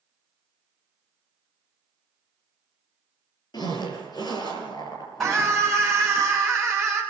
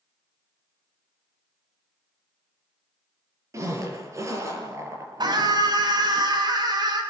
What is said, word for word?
(no speech)